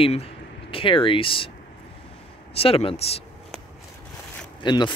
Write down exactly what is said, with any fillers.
carries sediments in the